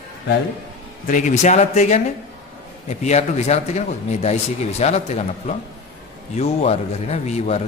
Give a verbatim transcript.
පැහැදිලි? ඒතර ඒකේ විශාලත්වය කියන්නේ මේ P R two විශාලත්වය කියන්නේ කොහොමද? මේ දෛශිකයේ විශාලත්වය ගන්න පුළුවන් u වර්ග ඍණ v වර්ග